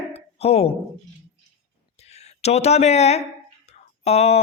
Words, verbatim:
हो। चौथा में है